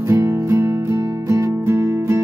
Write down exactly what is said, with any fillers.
(no speech)